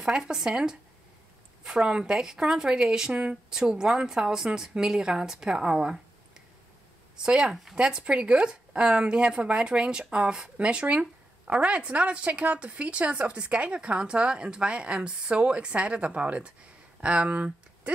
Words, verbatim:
five percent from background radiation to one thousand millirad per hour. So yeah, that's pretty good. Um, we have a wide range of measuring. Alright, so now let's check out the features of this Geiger counter and why I'm so excited about it. Um,